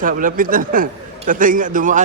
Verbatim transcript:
Malapit na. Tatay nga dumaan.